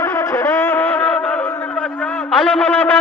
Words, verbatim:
ছেড়ে আলেম ওলামা